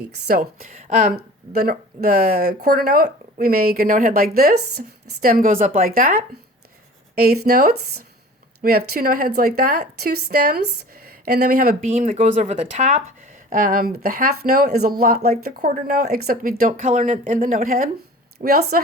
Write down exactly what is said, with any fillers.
So um, the, the quarter note, we make a note head like this. Stem goes up like that. Eighth notes, we have two note heads like that, two stems, and then we have a beam that goes over the top. Um, the half note is a lot like the quarter note, except we don't color it in the note head. We also